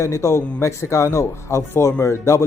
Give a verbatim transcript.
nitong Mexicano, ang former W